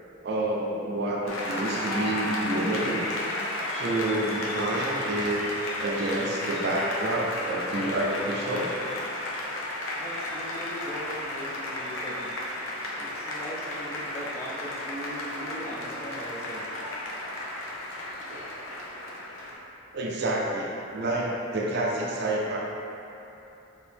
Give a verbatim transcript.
Oh, what used to be human to become it against the backdrop of the artificial. That's actually so beautifully put. It's like choosing the point of view you understand also. Exactly, like the classic sci-fi.